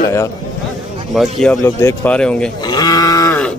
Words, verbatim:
आया। बाकी आप लोग देख पा रहे होंगे